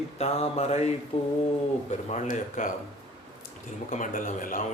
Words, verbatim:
తామరైపు పెరుమాళ్ళ యొక్క తిరుముఖ మండలం ఎలా